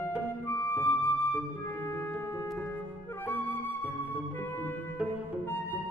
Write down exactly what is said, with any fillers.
(no speech)